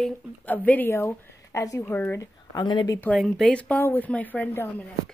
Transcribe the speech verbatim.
A video, as you heard, I'm going to be playing baseball with my friend Dominic.